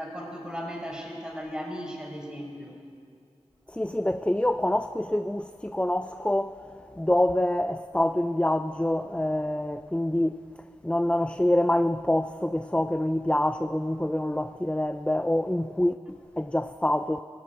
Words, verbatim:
D'accordo con la meta scelta dagli amici, ad esempio? Sì, sì, perché io conosco i suoi gusti, conosco dove è stato in viaggio, eh, quindi non, non scegliere mai un posto che so che non gli piace o comunque che non lo attirerebbe o in cui è già stato.